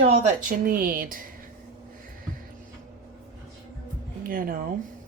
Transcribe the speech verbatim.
all that you need. You know,